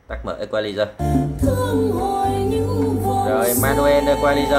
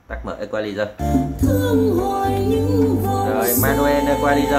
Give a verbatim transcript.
Tắt mở equalizer. Rồi manual equalizer.